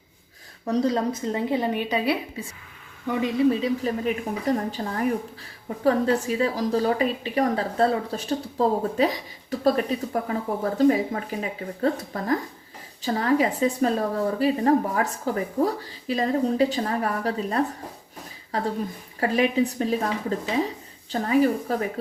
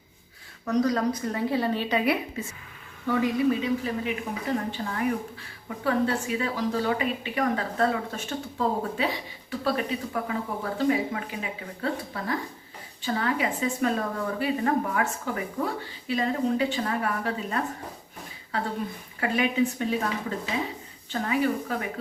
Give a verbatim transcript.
ಒಂದು ಲಂಪ್ಸ್ ಇಲ್ದಂಗೆ ಎಲ್ಲ ನೀಟಾಗಿ ಬಿಸಿ ನೋಡಿ. ಇಲ್ಲಿ ಮೀಡಿಯಮ್ ಫ್ಲೇಮಲ್ಲಿ ಇಟ್ಕೊಂಡ್ಬಿಟ್ಟು ನಾನು ಚೆನ್ನಾಗಿ ಉಪ್ಪು ಒಟ್ಟು ಒಂದು ಸೀದಾ ಒಂದು ಲೋಟ ಹಿಟ್ಟಿಗೆ ಒಂದು ಅರ್ಧ ಲೋಟದಷ್ಟು ತುಪ್ಪ ಹೋಗುತ್ತೆ. ತುಪ್ಪ ಗಟ್ಟಿ ತುಪ್ಪ ಹಾಕೋಕ್ಕೆ ಹೋಗಬಾರ್ದು, ಮೆಲ್ಟ್ ಮಾಡ್ಕೊಂಡು ಹಾಕಬೇಕು ತುಪ್ಪನ. ಚೆನ್ನಾಗಿ ಹಸಿ ಸ್ಮೆಲ್ ಹೋಗೋವರೆಗೂ ಇದನ್ನು ಬಾಡಿಸ್ಕೋಬೇಕು, ಇಲ್ಲಾಂದರೆ ಉಂಡೆ ಚೆನ್ನಾಗಿ ಆಗೋದಿಲ್ಲ, ಅದು ಕಡಲೆ ಹಿಟ್ಟಿನ ಸ್ಮೆಲ್ಲಿಗೆ ಆಗಿಬಿಡುತ್ತೆ. ಚೆನ್ನಾಗಿ ಹುರ್ಕೋಬೇಕು.